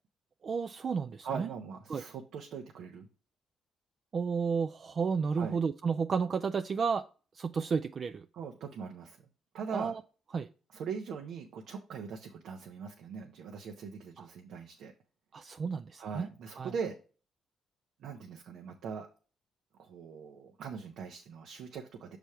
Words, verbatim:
ああ、そうなんですはい、まあね。まあ、はい。そっとしといてくれる。ああ、はあ、なるはい。ほど。その他の方たちがそっとしといてくれる。あ、時もあります。たああ、だ、はい。それ以上にこうちょっかいを出してくる男性もいますけどね、じ私が連れてきた女あ。性に対して。あ、そうなんですね。はい。で、そこはい。で、なんて言うんですかね、また、こう、彼女に対しての執着とかで